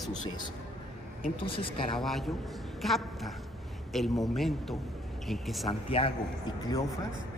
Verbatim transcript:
suceso. Entonces Caravaggio capta el momento en que Santiago y Cleofas